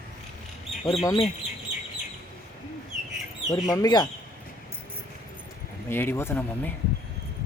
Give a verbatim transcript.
ഒരു മമ്മി ഒരു మమ్మీగా అమ్మ ఏడిపోతున్నా మమ్మీ